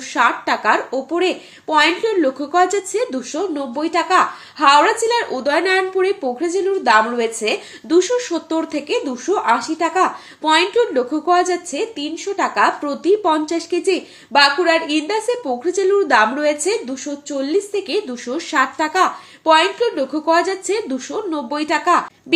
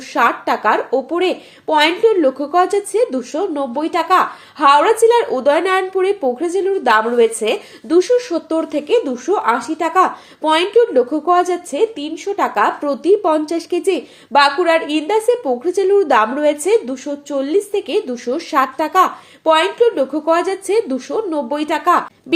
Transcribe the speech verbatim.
ষাট টাকার ওপরে পয়েন্ট লক্ষ্য করা যাচ্ছে দুশো নব্বই টাকা। হাওড়া জেলার উদয়নারায়ণপুরে পোখরাজেলুর দাম রয়েছে দুশো সত্তর থেকে দুশো আশি টাকা। পয়েন্ট লক্ষ্য করা যাচ্ছে তিনশো টাকা প্রতি পঞ্চাশ কেজি। বাঁকুড়ার ইন্দাসে পোখরাজেলুর দাম রয়েছে দুশো চল্লিশ থেকে দুশো ষাট টাকা। পয়েন্ট লক্ষ্য করা যাচ্ছে দুশো নব্বই টাকা।